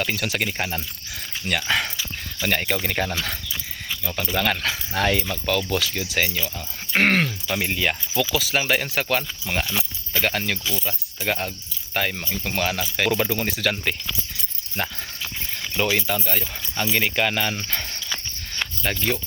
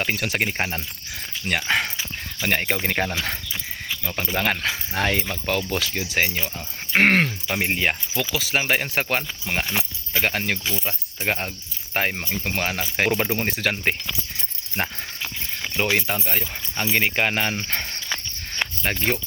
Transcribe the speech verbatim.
pinson sa ginikanan nya nya ikaw ginikanan yung pangdugangan na ay magpaubos gyud sa inyo ang uh, pamilya. Focus lang dayon sa kwan mga anak, tagaan yung oras, tagaag time ang inyong mga anak kay puro badungon estudyante na loin taon kayo ang ginikanan lagyo